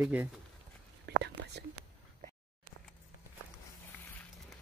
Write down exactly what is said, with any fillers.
이게